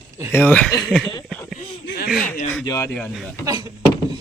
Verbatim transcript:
Yang jawab dia ni.